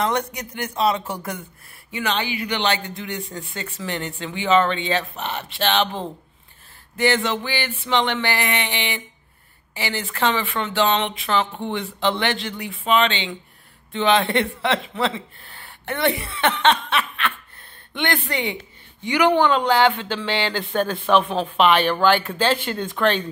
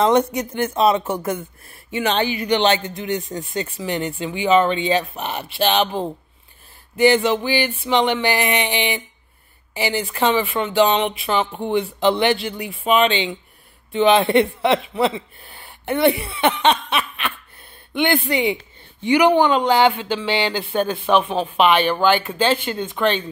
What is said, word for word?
Now let's get to this article because, you know, I usually like to do this in six minutes and we already at five. Chabu. There's a weird smell in Manhattan and it's coming from Donald Trump, who is allegedly farting throughout his hush money. Listen, you don't want to laugh at the man that set himself on fire, right? Because that shit is crazy.